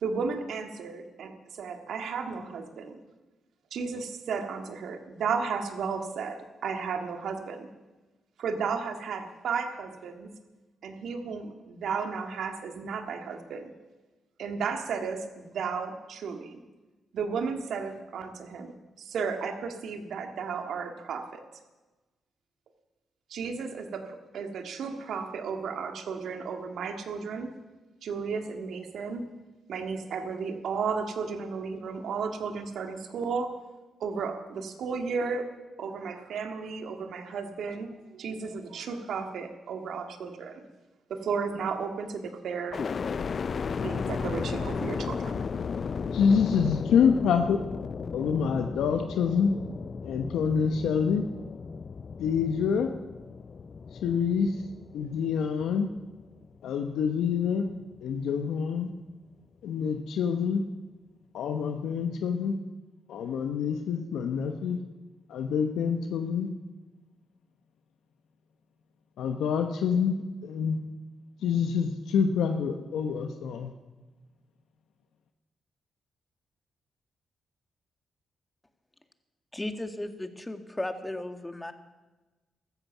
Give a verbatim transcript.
The woman answered and said, I have no husband. Jesus said unto her, Thou hast well said, I have no husband. For thou hast had five husbands, and he whom thou now hast is not thy husband. And thou saidest thou truly. The woman said unto him, Sir, I perceive that thou art a prophet. Jesus is the, is the true prophet over our children, over my children, Julius and Mason, my niece Everly, all the children in the lead room, all the children starting school, over the school year, over my family, over my husband. Jesus is the true prophet over our children. The floor is now open to declare the declaration over your children. Jesus is the true prophet over my adult children, Antonia Shelley, Deidre, Sharice, Dion, Aldavina, and Johan, and their children, all my grandchildren, all my nieces, my nephews, our great-grandchildren, our godchildren, and Jesus is the true prophet over us all. Jesus is the true prophet over my